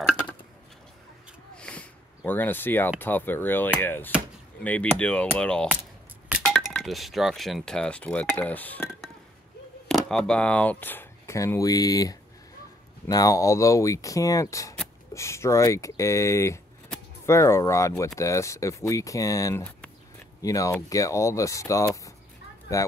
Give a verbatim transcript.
We're gonna see how tough it really is. Maybe do a little destruction test with this. How about, can we, now although we can't strike a ferro rod with this, if we can, you know, get all the stuff that